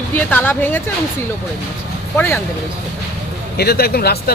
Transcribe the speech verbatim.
দিয়ে তালা ভেঙেছে এবং সিলও করে দিয়েছে, পরে জানতে পেরেছি। এটা তো একদম রাস্তা